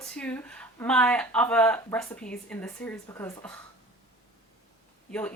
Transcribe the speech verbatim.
to my other recipes in the series because ugh, you'll